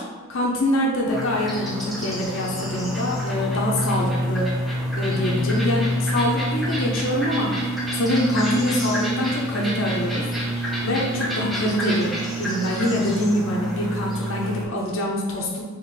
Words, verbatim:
Kantinlerde de gayet Türkiye'de kıyasladığımda daha sağlıklı diyebileceğim. Yani sağlıklıyı da geçiyorum ama sanırım kantinde sağlıktan çok kalite arıyoruz. Ve çok daha kaliteli ürünler. Yine dediğim gibi hani bir kantinden gidip alacağımız tostu